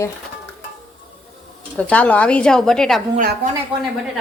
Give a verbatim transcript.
તો ચાલો આવી જાઓ બટેટા ભૂંગળા. કોને કોને બટેટા